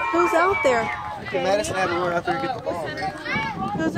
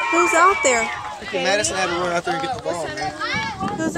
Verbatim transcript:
Who's out there? Look at Madison Avenue out there to get the ball, man. Who's